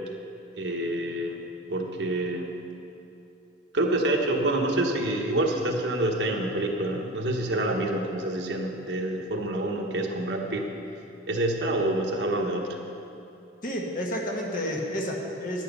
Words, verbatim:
eh, porque creo que se ha hecho, bueno, no sé si igual se está estrenando este año una película, no sé si será la misma que me estás diciendo, de Fórmula Uno que es con Brad Pitt. ¿Es esta o me estás hablando de otra? Sí, exactamente esa. Es